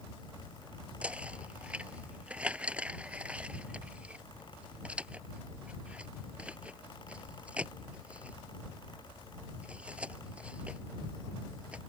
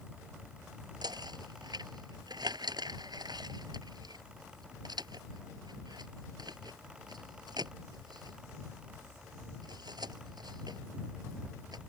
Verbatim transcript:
(no speech)